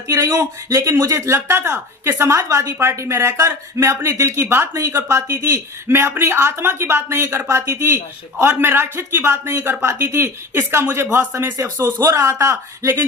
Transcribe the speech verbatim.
रही हूं, लेकिन मुझे लगता था कि समाजवादी पार्टी में रहकर मैं अपने दिल की बात नहीं कर पाती थी, मैं अपनी आत्मा की बात नहीं कर पाती थी और मैं राष्ट्रहित की बात नहीं कर पाती थी। इसका मुझे बहुत समय से अफसोस हो रहा था, लेकिन